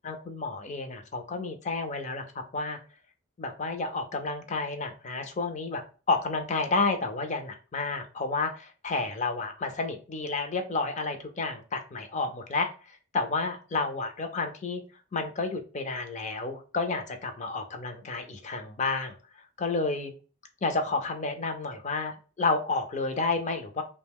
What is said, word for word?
ทางคุณหมอเองอะเขาก็มีแจ้งไว้แล้วแหละครับว่าแบบว่าอย่าออกกำลังกายหนักนะช่วงนี้แบบออกกำลังกายได้แต่ว่าอย่าหนักมากเพราะว่าแผลเราอะมันสนิทดีแล้วเรียบร้อยอะไรทุกอย่างตัดไหมออกหมดแล้วแต่ว่าเราอะด้วยความที่มันก็หยุดไปนานแล้วก็อยากจะกลับมาออกกำลังกายอีกครั้งบ้างก็เลยอยากจะขอคำแนะนำหน่อยว่าเราออกเลยได้ไหมหรือว่า